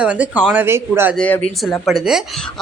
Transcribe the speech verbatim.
வந்து காணவே கூடாது அப்படின்னு சொல்லப்படுது.